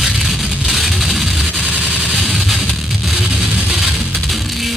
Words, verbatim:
(no speech)